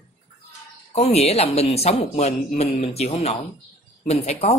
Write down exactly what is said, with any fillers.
Có nghĩa là mình sống một mình, mình mình chịu không nổi. Mình phải có